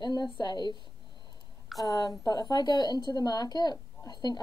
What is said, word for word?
in the safe. Um, but if I go into the market, I think